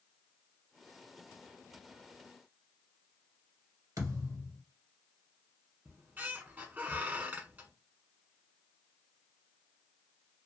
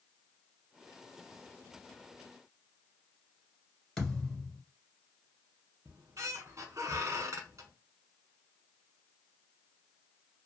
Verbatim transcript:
(no speech)